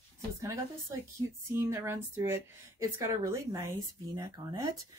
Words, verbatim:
So it's kind of got this like cute seam that runs through it. It's got a really nice V-neck on it.